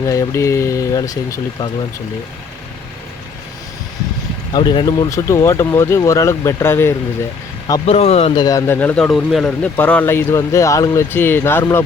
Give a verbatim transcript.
எப்படி வேலை செய்யுன்னு சொல்லி பார்க்கலான்னு சொல்லி அப்படி ரெண்டு மூணு சுற்று ஓட்டும் போது ஓரளவுக்கு பெட்டராகவே இருந்தது. அப்புறம் அந்த அந்த நிலத்தோட உரிமையாளர் இருந்து பரவாயில்ல, இது வந்து ஆளுங்களை வச்சு நார்மலாக